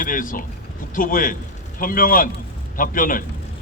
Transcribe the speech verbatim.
대해서 국토부의 현명한 답변을